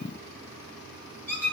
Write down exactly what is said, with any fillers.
(no speech)